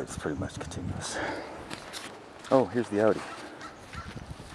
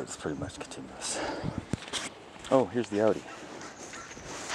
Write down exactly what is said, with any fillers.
It's pretty much continuous. Oh, here's the Audi.